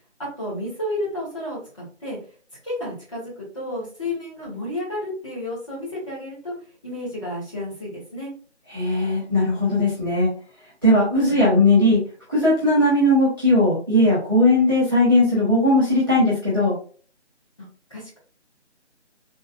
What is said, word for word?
あと、水を入れたお皿を使って、月が近づくと水面が盛り上がるっていう様子を見せてあげると、イメージがしやすいですね。へえ、なるほどですね。では、渦やうねり、複雑な波の動きを家や公園で再現する方法も知りたいんですけど。あ、かしこ